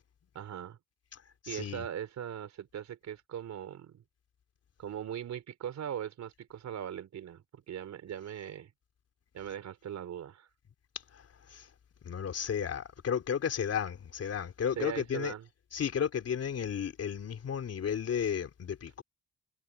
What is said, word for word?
Ajá. ¿Y esa, Sí. esa se te hace que es como, como muy, muy picosa o es más picosa la Valentina? Porque ya me, ya me, ya me dejaste la duda. No lo sé. ah, Creo, creo que se dan, se dan. Creo, Sí, creo ahí que se tiene, dan. sí, creo que tienen el, el mismo nivel de, de picor.